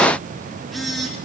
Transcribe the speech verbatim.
(no speech)